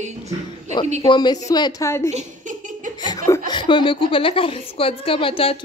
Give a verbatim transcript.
Wamesweat hadi wamekupeleka squads kama tatu.